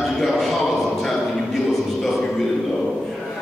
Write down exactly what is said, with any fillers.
You gotta holler sometimes when you give us some stuff you really love.